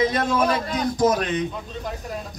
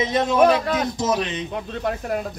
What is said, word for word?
অনেকদিন পরে